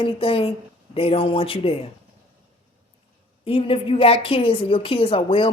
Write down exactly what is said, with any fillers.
anything, they don't want you there. Even if you got kids and your kids are well